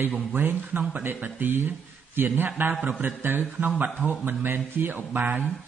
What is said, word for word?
วงเว้งขนมประเดปตีเจียนเนี่ยได้ประพฤติเตอขนมวัดโทมันแมนเชี่ยอบบาย